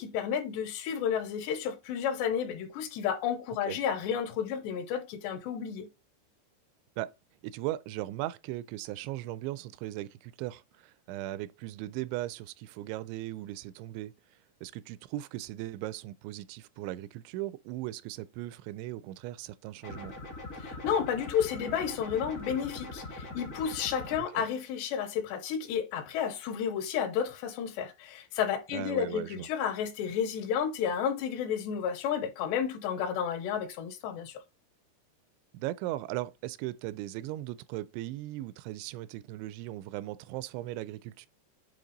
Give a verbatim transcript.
qui permettent de suivre leurs effets sur plusieurs années. Bah, du coup, ce qui va OK. encourager à réintroduire des méthodes qui étaient un peu oubliées. Bah et tu vois, je remarque, heu, que ça change l'ambiance entre les agriculteurs, heu, avec plus de débats sur ce qu'il faut garder ou laisser tomber. Est-ce que tu trouves que ces débats sont positifs pour l'agriculture ou est-ce que ça peut freiner, au contraire, certains changements? Non, pas du tout. Ces débats, ils sont vraiment bénéfiques. Ils poussent chacun à OK. réfléchir à ses pratiques et après à s'ouvrir aussi à d'autres façons de faire. Ça va Ah aider ouais, ouais, je vois. l'agriculture à rester résiliente et à intégrer des innovations, et ben, quand même tout en gardant un lien avec son histoire, bien sûr. D'accord. Alors, est-ce que tu as des exemples d'autres pays où tradition et technologie ont vraiment transformé l'agriculture?